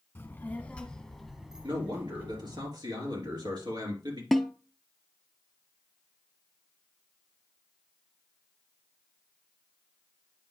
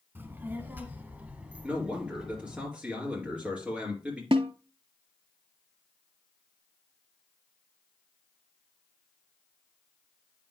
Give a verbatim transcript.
No wonder that the South Sea Islanders are so amphibious.